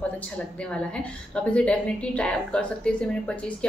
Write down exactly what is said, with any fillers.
बहुत अच्छा लगने वाला है। तो आप इसे डेफिनेटली ट्राई आउट कर सकते हैं। इसे मैंने परचेज किया